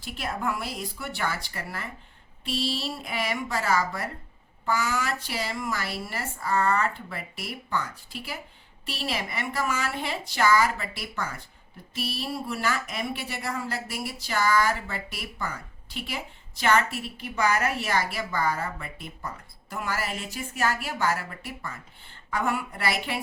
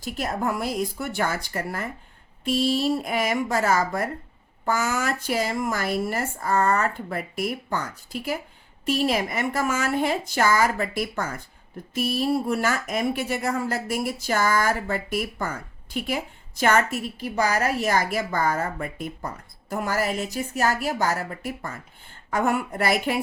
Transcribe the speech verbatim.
ठीक है। अब हमें इसको जांच करना है। तीन एम बराबर पाँच एम माइनस आठ बटे पाँच, ठीक है। तीन एम, एम का मान है चार बटे पाँच, तो तीन गुना एम के जगह हम रख देंगे चार बटे पाँच, ठीक है। चार तिरिक की बारह, ये आ गया बारह बटे पाँच, तो हमारा एल एच एस क्या आ गया बारह बटे पाँच। अब हम राइट हैंड